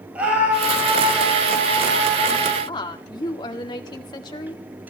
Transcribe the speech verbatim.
Ah, you are the nineteenth century?